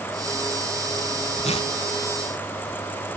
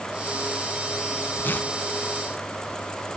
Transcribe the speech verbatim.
(no speech)